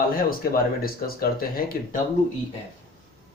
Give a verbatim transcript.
है उसके बारे में डिस्कस करते हैं कि डब्ल्यू ई एफ